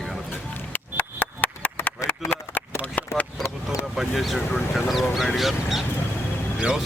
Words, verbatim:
రైతుల పక్షపాత ప్రభుత్వంగా పనిచేసినటువంటి చంద్రబాబు నాయుడు గారు వ్యవసాయ